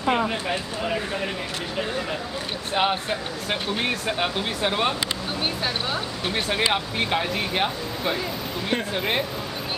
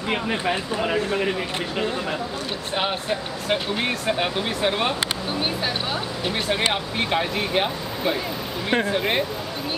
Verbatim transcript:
तुम्ही तुम्ही सर्व तुम्ही सर्व तुम्ही सगळे आपली काळजी घ्या. तुम्ही सगळे